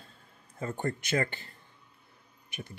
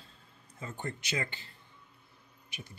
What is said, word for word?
have a quick check. Check the